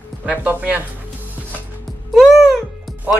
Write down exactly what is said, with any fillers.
laptopnya. Uh. Oh,